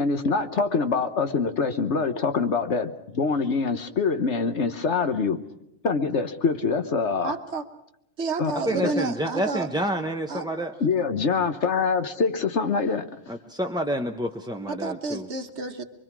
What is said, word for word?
And it's not talking about us in the flesh and blood. It's talking about that born-again spirit man inside of you. I'm trying to get that scripture. That's uh. I thought, see, I, uh, I think that's in John, that's in John, ain't it? Something I, like that. Yeah, John five, six, or something like that. Uh, something like that in the book, or something like I that. I thought this, this scripture